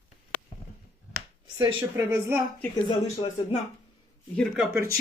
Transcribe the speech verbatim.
Все, що привезла, тільки залишилась одна гірка перчинка.